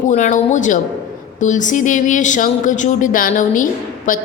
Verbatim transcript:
પુરાણો મુજબ તુલસી દેવીએ શંખચૂડ દાનવની